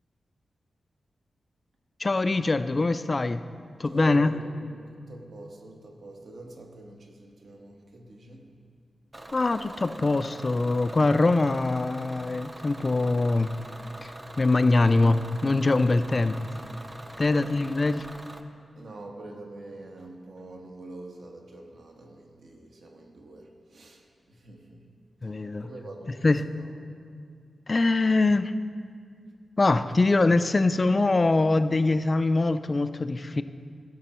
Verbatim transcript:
Ciao Richard, come stai? Tutto bene? Tutto a posto, tutto a posto. È da un sacco che non ci sentiamo. Che dici? Ah, tutto a posto. Qua a Roma è il tempo non è magnanimo, non c'è un bel tempo. Te da te invece? No, pure da me è un po' nuvolosa la giornata, quindi siamo in due. Vedo. Come va E stai- l'università? Eh, ma ti dirò, nel senso, mo ho degli esami molto molto difficili.